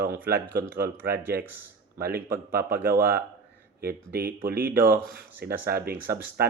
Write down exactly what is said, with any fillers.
Ang flood control projects, maling pagpapagawa, hindi pulido, sinasabing substandard